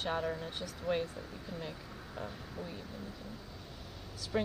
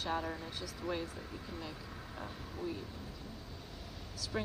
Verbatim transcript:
shatter, and it's just ways that you can make uh, weave, and you can sprinkle